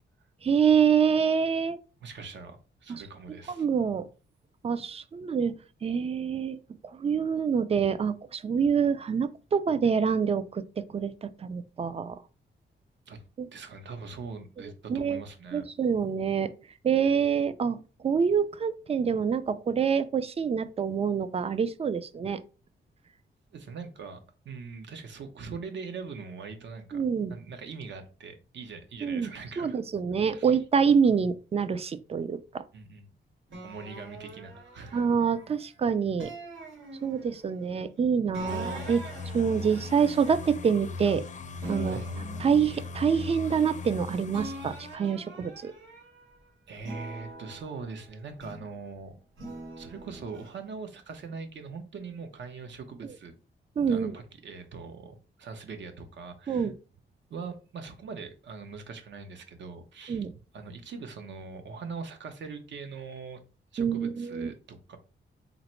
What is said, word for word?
へえ。もしかしたら、あ、それそれかかもです。も。あ、そうなのよ。えー、こういうので、あ、そういう花言葉で選んで送ってくれてたのか。だですかね。多分そうだと思いね、ますね。ですよね。えー、あ、こういう観点でもなんかこれ欲しいなと思うのがありそうですね。ですね。なんか、うん、確かにそ、それで選ぶのも割となんか、な、うん。なんか意味があっていいじゃ、いいじゃないですか。うん、なんか、そうですね。置いた意味になるしというか。うんうん。守り神的な。ああ、確かに。そうですね。いいなあ。え、その実際育ててみて、あの、はい。大変、大変だなってのありますか？観葉植物。えーっと、そうですね。なんかあの、それこそお花を咲かせない系の本当にもう観葉植物、あのうん、パキ、えーっと、サンスベリアとかうん、は、まあ、そこまであの難しくないんですけど、うん、あの一部そのお花を咲かせる系のうん、植うん、物とか